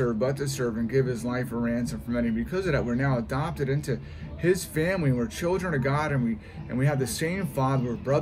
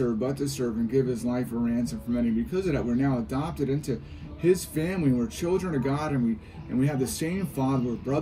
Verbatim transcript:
but to serve and give his life a ransom for many. Because of that, we're now adopted into his family. We're children of God, and we and we have the same Father. We're brothers.